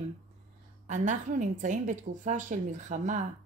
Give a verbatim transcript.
אנחנו נמצאים בתקופה של מלחמה